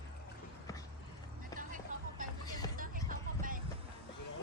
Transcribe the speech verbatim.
ไม่ต้องให้เขาเข้าไปเมื่อกี้ไม่ต้องให้เขาเข้าไป